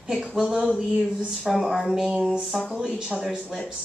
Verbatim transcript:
Pick willow leaves from our main Suckle Each Other's Lips